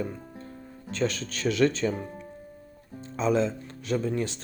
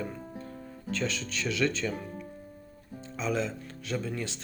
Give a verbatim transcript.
cieszyć się życiem, ale żeby nie